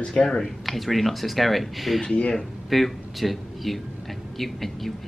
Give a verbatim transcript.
Scary. It's really not so scary. Boo to you. Boo to you and you and you.